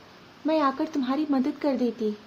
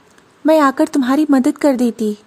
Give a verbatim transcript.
मैं आकर तुम्हारी मदद कर देती।